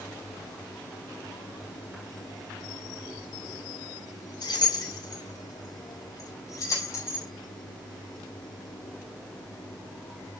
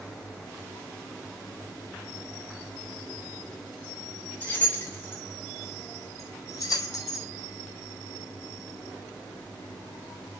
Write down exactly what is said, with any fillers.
(no speech)